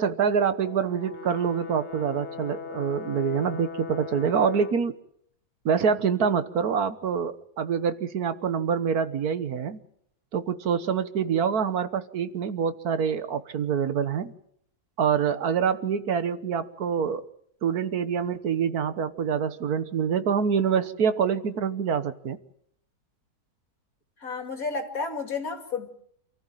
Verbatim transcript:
सकता है अगर आप एक बार विजिट कर लोगे तो आपको ज़्यादा अच्छा लगेगा ना, देख के पता चल जाएगा। और लेकिन वैसे आप चिंता मत करो, आप अभी अगर किसी ने आपको नंबर मेरा दिया ही है तो कुछ सोच समझ के दिया होगा। हमारे पास एक नहीं बहुत सारे ऑप्शंस अवेलेबल हैं। और अगर आप ये कह रहे हो कि आपको स्टूडेंट एरिया में चाहिए जहाँ पे आपको ज़्यादा स्टूडेंट्स मिल जाए, तो हम यूनिवर्सिटी या कॉलेज की तरफ भी जा सकते हैं। हाँ मुझे लगता है मुझे ना फुट